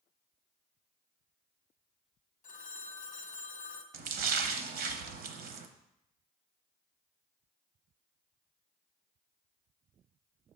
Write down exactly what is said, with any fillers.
(no speech)